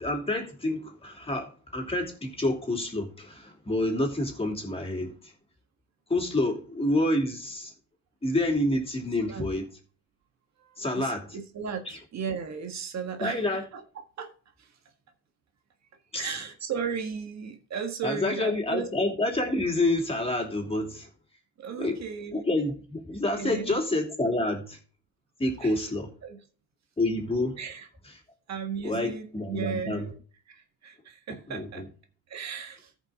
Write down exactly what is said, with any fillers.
I'm trying to think how I'm trying to picture coleslaw, but nothing's coming to my head. Coleslaw, what is is there any native name Salad. for it? It's, Salad. it's salad. Yeah, it's salad. Why you laugh? sorry. I'm I was sorry. actually I was, I was actually using salad though, but I'm wait, okay. okay. I said just said salad. Say coleslaw. Oyibo, I'm white using, yeah. madam.